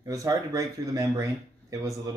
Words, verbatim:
It was hard to break through the membrane. It was a little